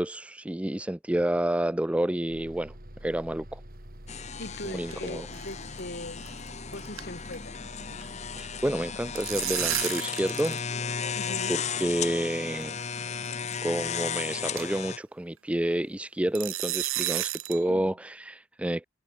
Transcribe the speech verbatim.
y, y sentía dolor y bueno, era maluco, ¿Y tú muy de qué, incómodo. de qué posición juegas? Bueno, me encanta ser delantero izquierdo Ujú. porque como me desarrollo mucho con mi pie izquierdo, entonces digamos que puedo eh,